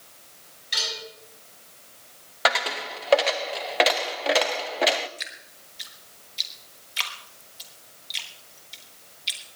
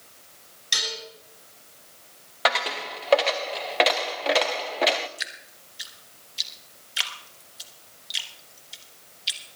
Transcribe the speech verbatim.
(no speech)